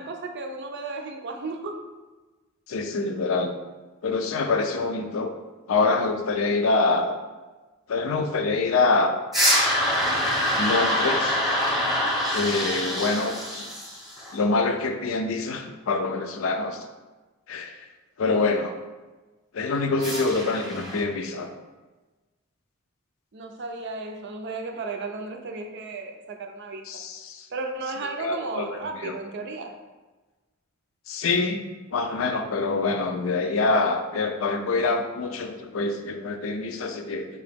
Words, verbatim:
Cosa que uno ve de vez en cuando. Sí, sí, literal. Pero eso me parece bonito. Ahora me gustaría ir a... También me gustaría ir a Londres. Eh, bueno, lo malo es que piden visa para los venezolanos. Pero bueno, es el único sitio de Europa en el que nos piden visa. No sabía eso, no sabía que para ir a Londres tenías que sacar una visa. Pero no es algo como rápido, en teoría. Sí, más o menos, pero bueno, de ahí a... También puedo ir a muchos otros países que no me piden visa, así que